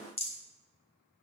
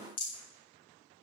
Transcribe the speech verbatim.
(no speech)